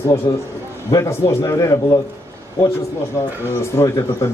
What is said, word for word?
Сложно, в это сложное время было очень сложно э, строить этот объект.